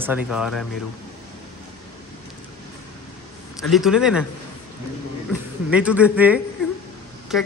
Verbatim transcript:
ऐसा दिखा रहा है मेरू। अली तूने देना? नहीं तू दे दे।